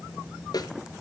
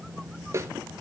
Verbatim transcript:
(no speech)